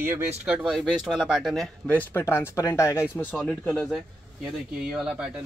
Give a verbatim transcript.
ये waste cut waste वाला pattern है, वेस्ट पे ट्रांसपेरेंट आएगा, इसमें सॉलिड कलर्स है। ये देखिए ये वाला पैटर्न